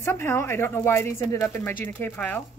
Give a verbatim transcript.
Somehow, I don't know why these ended up in my Gina K pile.